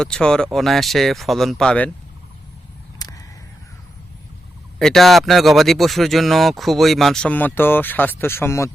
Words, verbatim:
বছর অনায়াসে ফলন পাবেন। এটা আপনার গবাদি পশুর জন্য খুবই মানসম্মত, স্বাস্থ্যসম্মত